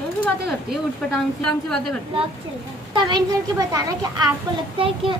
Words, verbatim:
बातें करती है, उठ पटांग सी बातें करती है। कमेंट करके बताना कि आपको लगता है कि